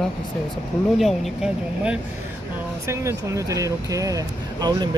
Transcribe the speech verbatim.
하고 있어요. 그래서 볼로냐 오니까 정말 어, 생면 종류들이 이렇게 아울렛